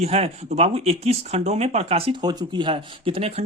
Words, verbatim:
है तो बाबू इक्कीस खंडों में प्रकाशित हो चुकी है। कितने खंड